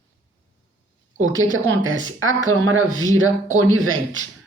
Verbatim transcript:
O que que acontece? A Câmara vira conivente.